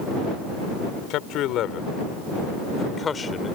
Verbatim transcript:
Chapter eleven. Concussion